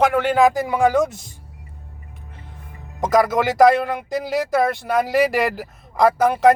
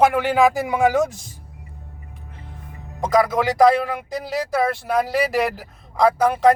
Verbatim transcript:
Kan uli natin mga lods. Pagkarga ulit tayo ng ten liters na unleaded at ang